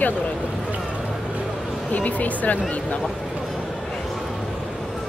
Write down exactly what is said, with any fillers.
하더라고요. 베이비 페이스라는 게 있나봐.